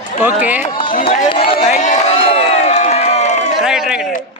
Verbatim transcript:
okay right right right